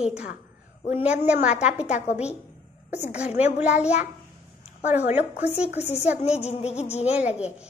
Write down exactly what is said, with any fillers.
था। उनने अपने माता पिता को भी उस घर में बुला लिया और वो लोग खुशी खुशी से अपनी जिंदगी जीने लगे।